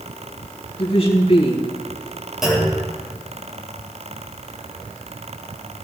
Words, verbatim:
Division B.